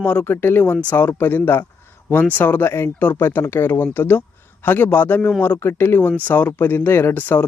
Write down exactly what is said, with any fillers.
ಮಾರುಕಟ್ಟೆಯಲ್ಲಿ ಒಂದು ಸಾವಿರ ರೂಪಾಯಿದಿಂದ ಒಂದು ಸಾವಿರದ ಎಂಟುನೂರು ರೂಪಾಯಿ ತನಕ ಇರುವಂಥದ್ದು. ಹಾಗೆ ಬಾದಾಮಿ ಮಾರುಕಟ್ಟೆಯಲ್ಲಿ ಒಂದು ಸಾವಿರ ರೂಪಾಯಿದಿಂದ ಎರಡು ಸಾವಿರದ